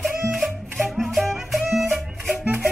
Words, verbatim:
(no speech)